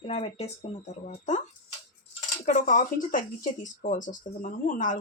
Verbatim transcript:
ఇలా పెట్టేసుకున్న తర్వాత ఇక్కడ ఒక హాఫ్ ఇంచ్ తగ్గించే తీసుకోవాల్సి వస్తుంది మనము నాలుగు